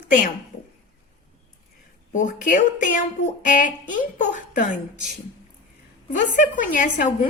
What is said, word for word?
tempo? Por que o tempo é importante? Você conhece algum